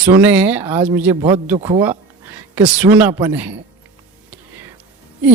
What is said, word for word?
सुने हैं, आज मुझे बहुत दुख हुआ कि सूनापन है।